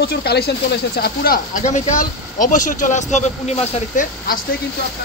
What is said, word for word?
প্রচুর কালেকশন চলে এসেছে আপুরা, আগামীকাল অবশ্যই চলে আসতে হবে পূর্ণিমা শাড়িতে। আসতে কিন্তু